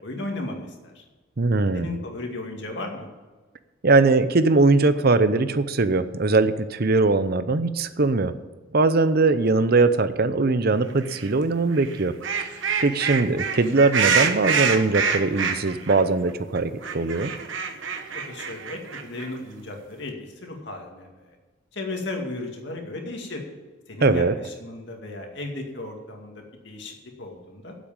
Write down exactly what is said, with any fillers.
Oyun oynamanı ister. Hımm. Kedinin favori bir oyuncağı var mı? Yani kedim oyuncak fareleri çok seviyor. Özellikle tüyleri olanlardan hiç sıkılmıyor. Bazen de yanımda yatarken oyuncağını patisiyle oynamamı bekliyor. Peki şimdi kediler neden bazen oyuncaklara ilgisiz, bazen de çok hareketli oluyor? O da şöyle, kedilerin oyuncakları ilgisi ruh haline ve çevresel uyarıcılara göre değişir. Senin Evet. yaklaşımında veya evdeki ortamında bir değişiklik olduğunda